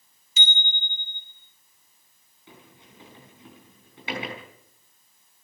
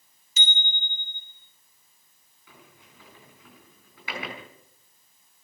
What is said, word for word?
(no speech)